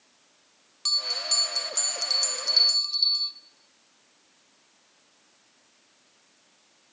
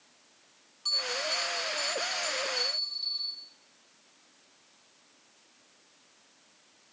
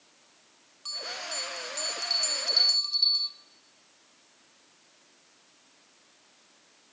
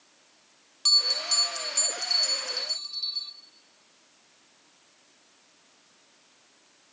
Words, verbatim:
(no speech)